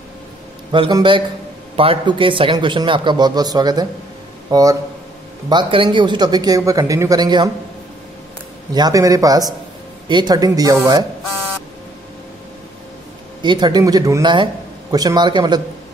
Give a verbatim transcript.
Welcome back. Part two के second question में आपका बहुत बहुत स्वागत है और बात करेंगे उसी टॉपिक के ऊपर कंटिन्यू करेंगे हम। यहाँ पे मेरे पास ए थर्टीन दिया हुआ है। ए थर्टीन मुझे ढूंढना है, क्वेश्चन मार्क है, मतलब